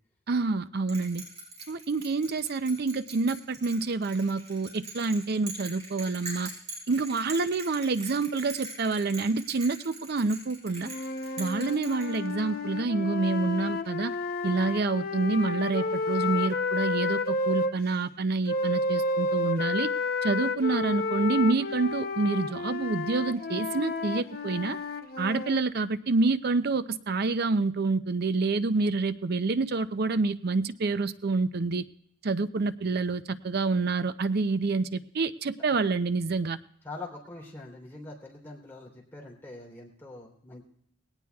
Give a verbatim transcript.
ఆ! అవునండి. సో, ఇంకేం చేశారంటే, ఇంక చిన్నప్పటి నుంచే వాళ్ళు మాకు ఎట్లా అంటే, "నువ్వు చదువుకోవాలమ్మా." ఇంక వాళ్ళనే వాళ్ళు ఎగ్జాంపుల్‌గా చెప్పేవాళ్ళండి. అంటే చిన్న చూపుగా అనుకోకుండా, వాళ్ళనే వాళ్ళు ఎగ్జాంపుల్‌గా, "ఇంగో మేమున్నాం కదా! ఇలాగే అవుతుంది. మళ్ళా రేపటి రోజు మీరు కూడా ఏదో ఒక కూలి పనా, ఆ పనా, ఈ పనా చేసుకుంటూ ఉండాలి. చదువుకున్నారనుకోండి, మీకంటూ మీరు జాబ్ ఉద్యోగం చేసినా, చెయ్యకపోయినా ఆడపిల్లలు కాబట్టి మీకంటూ ఒక స్థాయిగా ఉంటూ ఉంటుంది. లేదు మీరు రేపు వెళ్ళిన చోట గూడా మీకు మంచి పేరొస్తూ ఉంటుంది. చదువుకున్న పిల్లలు చక్కగా ఉన్నారు. అది ఇది అని చెప్పి చెప్పేవాళ్ళండి నిజంగా. చాలా గొప్ప విషయం అండి. నిజంగా తల్లిదండ్రులు అలా చెప్పారంటే అది ఎంతో మంచి